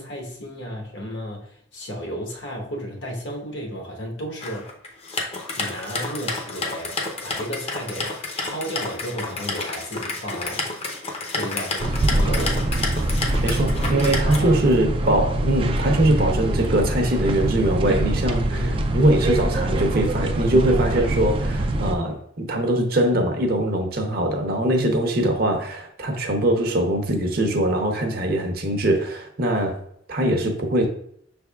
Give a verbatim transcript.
菜心呀、什么小油菜或者是带香菇这种，好像都是拿热水把这个菜给焯掉了之后，然后给它自己放现在。没错，因为它就是保，嗯，它就是保证这个菜系的原汁原味。你像，如果你吃早餐，你就可以发，你就会发现说，呃，它们都是蒸的嘛，一笼一笼蒸好的。然后那些东西的话，它全部都是手工自己制作，然后看起来也很精致。那它也是不会